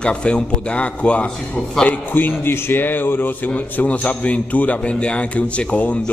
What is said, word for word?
caffè, un po' d'acqua e quindicii euro, se uno, se uno si avventura prende anche un secondo.